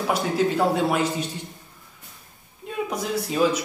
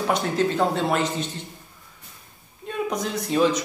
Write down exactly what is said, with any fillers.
rapaz tem tempo e tal, dê-me lá isto, isto, isto. E era para dizer assim, olha,